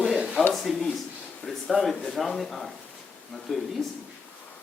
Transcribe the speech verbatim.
Галицький ліс представить державний акт на той ліс,